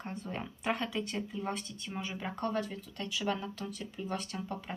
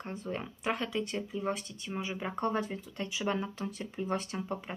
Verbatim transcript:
pokazują. Trochę tej cierpliwości Ci może brakować, więc tutaj trzeba nad tą cierpliwością popracować.